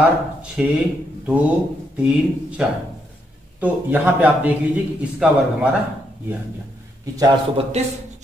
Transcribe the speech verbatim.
चार, छह, दो, तीन, चार। तो यहां पे आप देख लीजिए कि इसका वर्ग हमारा ये आ गया कि चार सौ बत्तीस